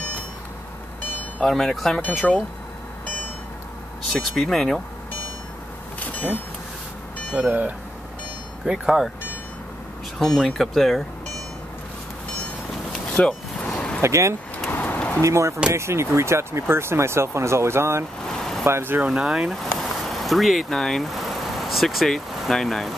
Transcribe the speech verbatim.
automatic climate control, six-speed manual. Okay, but a great car. There's HomeLink up there. So, again, if you need more information, you can reach out to me personally. My cell phone is always on, five zero nine, three eight nine, six eight nine nine.